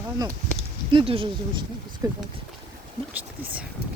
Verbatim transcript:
Ну, не дуже зручно, би сказати. Бачите, десь